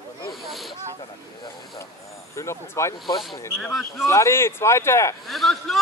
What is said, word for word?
Schön auf den zweiten Pfosten hin. Sladi, zweite!